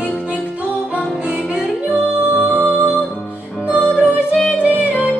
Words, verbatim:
Их никто вам не вернет, но друзей терять